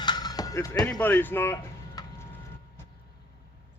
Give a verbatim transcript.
if anybody's not